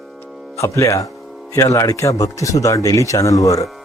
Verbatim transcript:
आपल्या या लाडक्या भक्तिसुधा डेली चॅनलवर